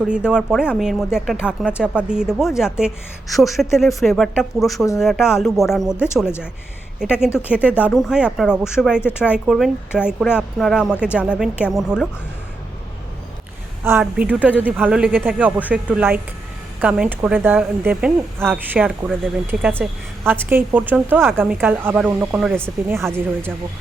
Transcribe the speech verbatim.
ছড়িয়ে দেওয়ার পরে আমি এর মধ্যে একটা ঢাকনা চাপা দিয়ে দেবো যাতে সর্ষের তেলের ফ্লেভারটা পুরো সজনাটা আলু বড়ার মধ্যে চলে যায়। এটা কিন্তু খেতে দারুণ হয়, আপনারা অবশ্যই বাড়িতে ট্রাই করবেন। ট্রাই করে আপনারা আমাকে জানাবেন কেমন হলো। আর ভিডিওটা যদি ভালো লেগে থাকে অবশ্যই একটু লাইক কমেন্ট করে দেবেন আর শেয়ার করে দেবেন, ঠিক আছে? আজকে এই পর্যন্ত, আগামীকাল আবার অন্য কোনো রেসিপি নিয়ে হাজির হয়ে যাব।